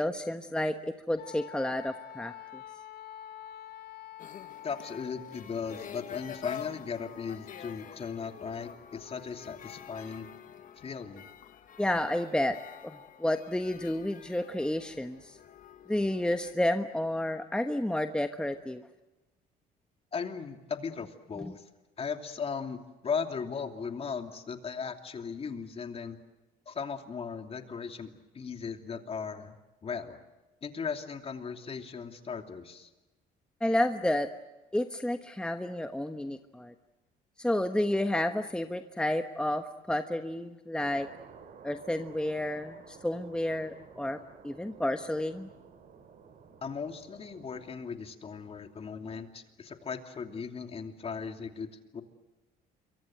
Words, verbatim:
Seems like it would take a lot of practice. It absolutely does, but when you finally get a piece to turn out right, it's such a satisfying feeling. Yeah, I bet. What do you do with your creations? Do you use them or are they more decorative? I'm a bit of both. I have some rather wobbly mugs that I actually use, and then some of more decoration pieces that are, well, interesting conversation starters. I love that. It's like having your own unique art. So, do you have a favorite type of pottery, like earthenware, stoneware, or even porcelain? I'm mostly working with the stoneware at the moment. It's a quite forgiving and fires a good.